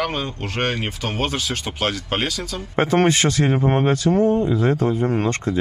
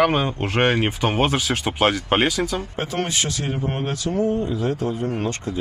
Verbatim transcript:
Явно уже не в том возрасте, чтобы лазить по лестницам. Поэтому мы сейчас едем помогать ему, и за это возьмем немножко денег.